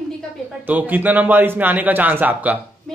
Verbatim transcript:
हिंदी का पेपर। तो कितना नंबर इसमें आने का चांस है आपका?